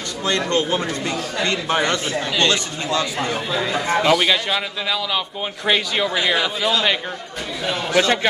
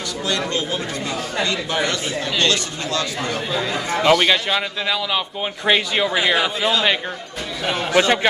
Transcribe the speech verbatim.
Explain to a woman who's being beaten by her husband, well, listen, he loves me. Oh, we got Jonathan Elenoff going crazy over here, a filmmaker. What's up, guys?